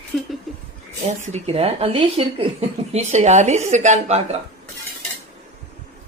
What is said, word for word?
ஏன் சிரிக்கிற? லீஷ் இருக்கு. லீஷ் யார் லீஷ் இருக்கான்னு பாக்குறான்.